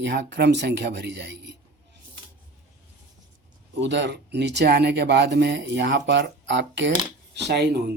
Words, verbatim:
यहाँ क्रम संख्या भरी जाएगी। उधर नीचे आने के बाद में यहाँ पर आपके साइन होंगे।